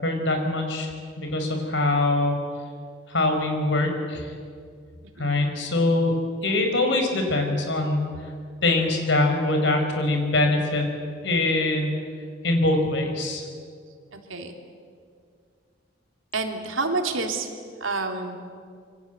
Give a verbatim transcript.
hurt that much because of how how we work, right? So it always depends on things that would actually benefit in in both ways. Okay. And how much is um